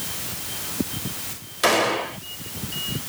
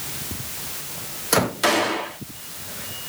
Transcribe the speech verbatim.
(no speech)